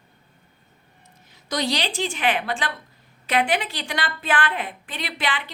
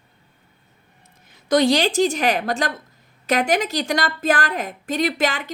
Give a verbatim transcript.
तो ये चीज है, मतलब कहते हैं ना कि इतना प्यार है, फिर भी प्यार की